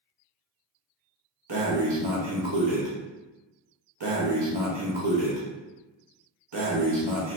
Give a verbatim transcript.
Batteries not included. Batteries not included. Batteries not included.